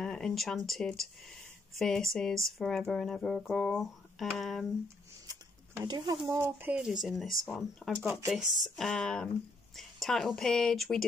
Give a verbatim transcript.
uh, Enchanted Faces Forever and Ever Ago. Um, I do have more pages in this one. I've got this um, title page. We did